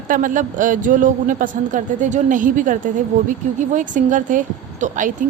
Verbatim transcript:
मतलब जो लोग उन्हें पसंद करते थे, जो नहीं भी करते थे वो भी, क्योंकि वो एक सिंगर थे, तो आई थिंक